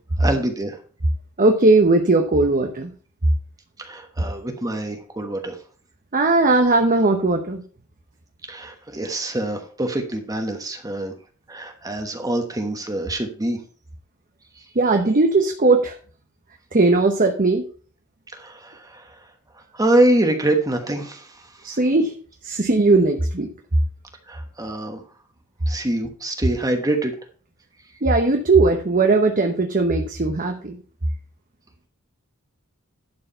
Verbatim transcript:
I'll be there Okay, with your cold water. uh, with my cold water. And I'll have my hot water. Yes, uh, perfectly balanced, uh, as all things uh, should be. Yeah, did you just quote Thanos at me? I regret nothing. See? See you next week. Uh, See you. Stay hydrated. Yeah, you too, at whatever temperature makes you happy.